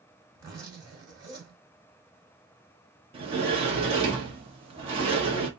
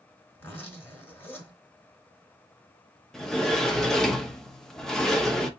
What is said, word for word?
(no speech)